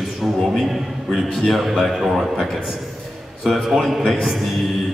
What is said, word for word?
Through roaming will appear like our packets. So that's all in place. The